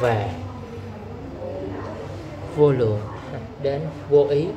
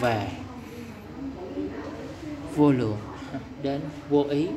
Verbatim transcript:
và vô lượng đến vô ý.